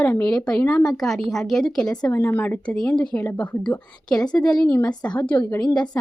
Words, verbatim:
ಅವರ ಮೇಲೆ ಪರಿಣಾಮಕಾರಿಯಾಗಿ ಅದು ಕೆಲಸವನ್ನು ಮಾಡುತ್ತದೆ ಎಂದು ಹೇಳಬಹುದು. ಕೆಲಸದಲ್ಲಿ ನಿಮ್ಮ ಸಹೋದ್ಯೋಗಿಗಳಿಂದ